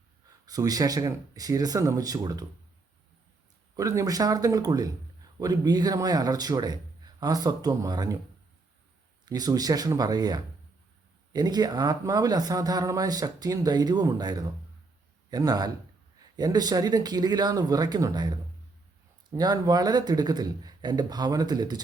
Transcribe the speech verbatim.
സുവിശേഷകൻ ശിരസ് നമിച്ചു കൊടുത്തു. ഒരു നിമിഷാർദ്ധങ്ങൾക്കുള്ളിൽ ഒരു ഭീകരമായ അലർച്ചയോടെ ആ സത്വം മറഞ്ഞു. ഈ സുവിശേഷൻ പറയുകയാണ്, എനിക്ക് ആത്മാവിൽ അസാധാരണമായ ശക്തിയും ധൈര്യവും ഉണ്ടായിരുന്നു. എന്നാൽ എൻ്റെ ശരീരം കിലുകിലാന്ന് വിറയ്ക്കുന്നുണ്ടായിരുന്നു. ഞാൻ വളരെ തിടുക്കത്തിൽ എൻ്റെ ഭവനത്തിൽ എത്തിച്ചു.